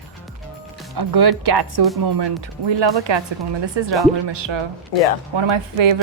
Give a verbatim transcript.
A good catsuit moment. We love a catsuit moment. This is Rahul Mishra. Yeah. One of my favorite